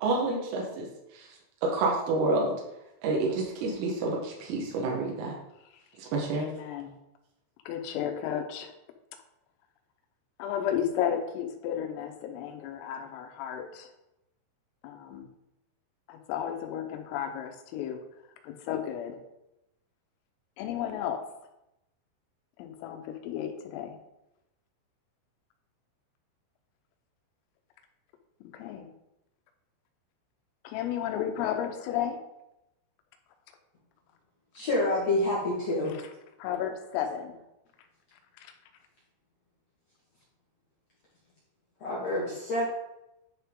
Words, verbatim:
all injustice across the world. And it just gives me so much peace when I read that. It's my share. Amen. Good share, Coach. I love what you said. It keeps bitterness and anger out of our heart. Um, it's always a work in progress, too. It's so good. Anyone else in Psalm fifty-eight today? Okay. Kim, you want to read Proverbs today? Sure, I'll be happy to. Proverbs seven. Proverbs